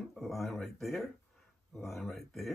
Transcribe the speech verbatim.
a line right there, a line right there.